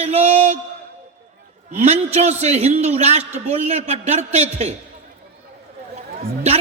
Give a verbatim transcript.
लोग मंचों से हिंदू राष्ट्र बोलने पर डरते थे, डर